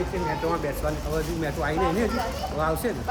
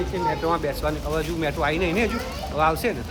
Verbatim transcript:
મેટ્રોમાં બેસવાની હવે હજુ મેટ્રો આવી નહીં ને હજુ હવે આવશે ને